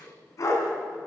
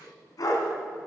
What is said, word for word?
(no speech)